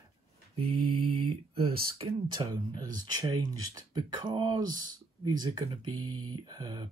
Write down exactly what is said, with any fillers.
The, the skin tone has changed because these are going to be uh,